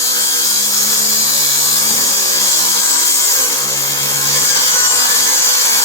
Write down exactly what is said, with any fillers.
(no speech)